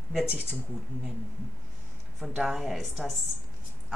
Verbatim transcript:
wird sich zum Guten wenden. Von daher ist das